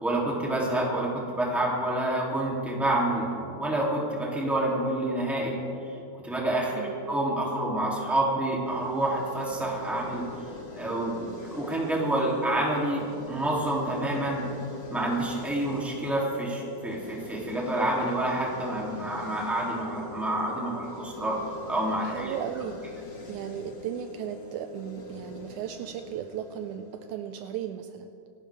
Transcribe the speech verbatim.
ولا كنت بازهق ولا كنت باتعب ولا كنت باعمل ولا كنت باكِل ولا بامِل نهائي، كنت باجي آخر اليوم أخرج مع أصحابي، أروح أتفسّح، أعمل آآ وكان جدول عملي منظَّم تمامًا، ما عنديش أي مشكلة في ش في في في في جدول عملي ولا حتى مع مع مع قعدي مع مع قعدي مع الأسرة أو مع طب العيلة حلو أوي، كده. يعني الدنيا كانت م يعني ما فيهاش مشاكل إطلاقًا من أكتر من شهرين مثلًا.